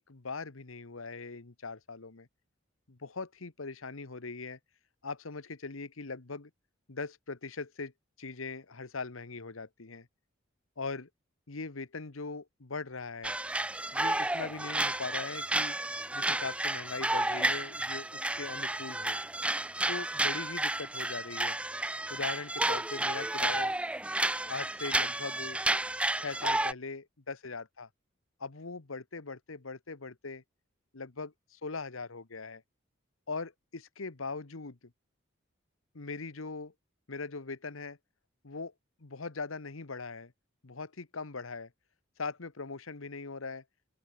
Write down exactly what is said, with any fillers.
बार भी नहीं हुआ है इन चार सालों में। बहुत ही परेशानी हो रही है। आप समझ के चलिए कि लगभग दस प्रतिशत से चीज़ें हर साल महँगी हो जाती हैं और ये वेतन जो बढ़ रहा है, ये इतना भी नहीं हो पा रहा है कि जिस हिसाब से महँगाई बढ़ रही है, ये उसके अनुकूल हो। तो बड़ी ही दिक्कत हो जा रही है। उदाहरण के तौर पे मेरा किराया आज से लगभग छह साल पहले दस हज़ार था। अब वो बढ़ते-बढ़ते, बढ़ते-बढ़ते लगभग सोलह हज़ार हो गया है और इसके बावजूद मेरी जो मेरा जो वेतन है, वो बहुत ज़्यादा नहीं बढ़ा है, बहुत ही कम बढ़ा है। साथ में प्रमोशन भी नहीं हो रहा है।